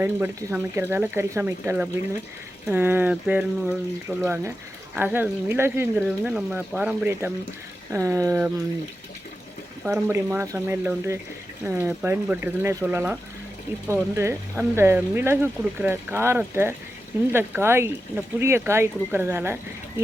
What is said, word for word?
பயன்படுத்தி சமைக்கிறதால கறி சமைத்தல் அப்படின்னு பேர்னு சொல்லுவாங்க. ஆக மிளகுங்கிறது வந்து நம்ம பாரம்பரிய தம் பாரம்பரியமான சமையலில் வந்து பயன்படுத்துறதுன்னே சொல்லலாம். இப்போ வந்து அந்த மிளகு கொடுக்குற காரத்தை இந்த காய் இந்த புதிய காய் கொடுக்குறதால